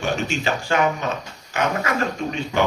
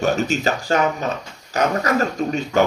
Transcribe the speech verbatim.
baru tidak sama. Karena kan tertulis bahwa